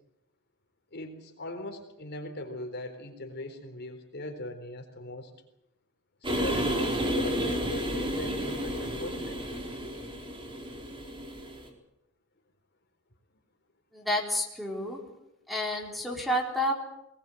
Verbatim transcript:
It's almost inevitable that each generation views their journey as the most spiritual, very different, and personal. That's true. And Sushata